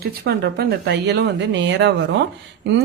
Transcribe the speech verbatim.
Stitch பண்றப்ப இந்த தையலும் வந்து நேரா வரும்.